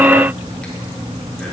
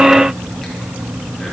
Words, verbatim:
(no speech)